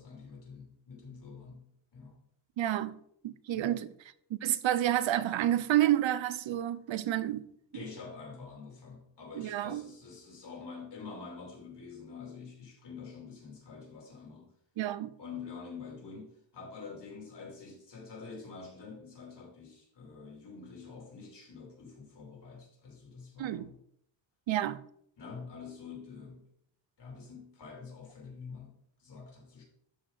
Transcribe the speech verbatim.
eigentlich mit den, mit den Würmern. Ja. Ja, okay. Und du bist quasi, hast du einfach angefangen oder hast du, weil ich meine, Ich habe einfach angefangen. Aber ich, das ja, ist, das ist auch mein, immer mein Motto gewesen. Ne? Also ich, ich springe da schon ein bisschen ins kalte Wasser immer. ja, Und Learning by Doing. Habe allerdings, als ich z- tatsächlich zu meiner Studentenzeit, habe ich äh, Jugendliche auf Nichtschülerprüfung vorbereitet. Also das war, hm, ja, ne, alles so, äh, ja, ein bisschen verhaltensauffällig, wie man gesagt hat. So